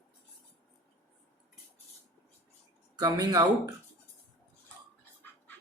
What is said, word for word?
coming out